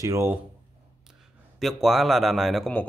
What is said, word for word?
siro. Tiếc quá là đàn này nó có một